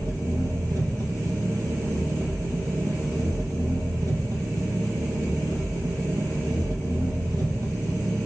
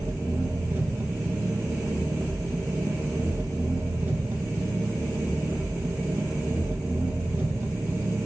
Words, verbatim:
(no speech)